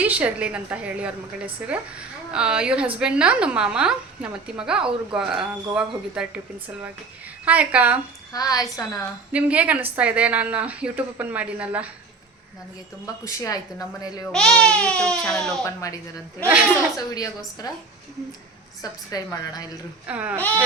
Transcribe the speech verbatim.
ಶರ್ಲಿನ್ ಅಂತ ಹೇಳಿ ಅವ್ರ ಮಗಳ ಹೆಸರು. ಇವ್ರ ಹಸ್ಬೆಂಡ್ನ ನಮ್ಮ ಮಾಮ ನಮ್ಮ ಅತ್ತಿ ಮಗ ಅವರು ಗೋ ಗೋವಾಗ ಹೋಗಿದ್ದಾರೆ ಟ್ರಿಪ್ಪಿನ ಸಲುವಾಗಿ. ಹಾಯ್ ಅಕ್ಕ. ಹಾಯ್ ಸನಾ. ನಿಮ್ಗೆ ಹೇಗೆ ಅನಿಸ್ತಾ ಇದೆ ನಾನು ಯೂಟ್ಯೂಬ್ ಓಪನ್ ಮಾಡಿನಲ್ಲ? ನನಗೆ ತುಂಬ ಖುಷಿ ಆಯಿತು. ನಮ್ಮ ಮನೇಲಿ ಒಬ್ಬರು ಯೂಟ್ಯೂಬ್ ಚಾನಲ್ ಓಪನ್ ಮಾಡಿದ್ದಾರೆ ಅಂತೇಳಿ. ಹೊಸ ಹೊಸ ವಿಡಿಯೋಗೋಸ್ಕರ ಸಬ್ಸ್ಕ್ರೈಬ್ ಮಾಡೋಣ ಎಲ್ಲರೂ.